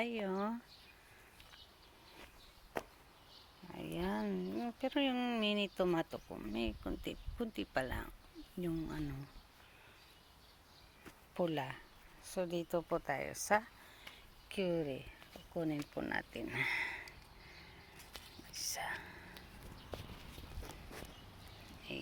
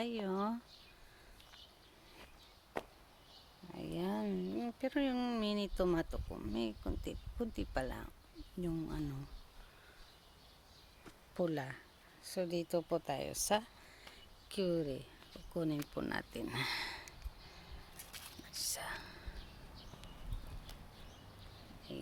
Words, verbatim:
tayo. Ayan. Pero yung mini tomato ko, may kunti, kunti pa lang. Yung ano, pula. So, dito po tayo sa curry. Kukunin po natin. Isa.